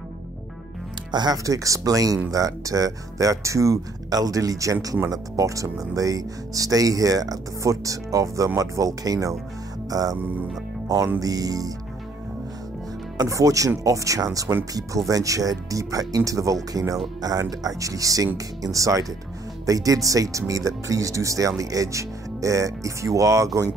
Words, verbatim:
I have to explain that uh, there are two elderly gentlemen at the bottom, and they stay here at the foot of the mud volcano um, on the unfortunate off chance when people venture deeper into the volcano and actually sink inside it. They did say to me that please do stay on the edge uh, if you are going